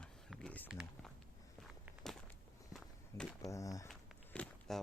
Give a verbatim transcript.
nag-i-snow. Hindi pa